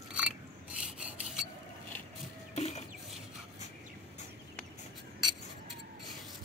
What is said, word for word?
(no speech)